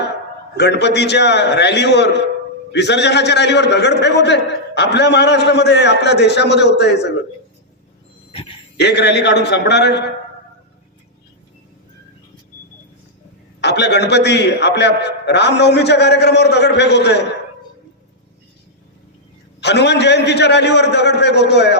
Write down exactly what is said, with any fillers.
गणपतीच्या रॅलीवर, विसर्जनाच्या रॅलीवर दगडफेक होते. आपल्या महाराष्ट्रामध्ये, आपल्या देशामध्ये होतं हे सगळं. एक रॅली काढून संपणार आहे. आपल्या गणपती, आपल्या रामनवमीच्या कार्यक्रमावर दगडफेक होतोय, हनुमान जयंतीच्या रॅलीवर दगडफेक होतोय.